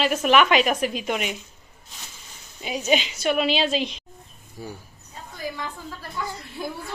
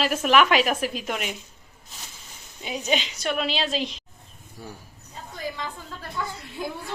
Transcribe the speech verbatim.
আইতাছে লাফাইতাছে ভিতরে এই যে চলো নিয়ে যাই হুম এত এই মাছ আনতে কষ্ট